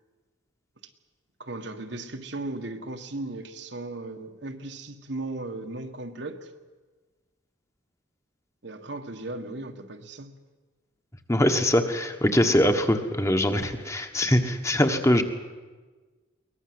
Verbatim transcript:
comment dire, des descriptions ou des consignes qui sont euh, implicitement euh, non complètes. Et après, on te dit, ah, mais oui, on t'a pas dit ça. Ouais, c'est ça. Ok, c'est affreux. Euh, j'en ai... C'est c'est affreux.